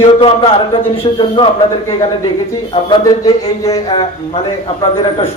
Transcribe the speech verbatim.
যেহেতু আমরা আরেকটা জিনিসের জন্য আপনাদেরকে এখানে ডেকেছি, আপনাদের যে এই যে মানে আপনাদের একটা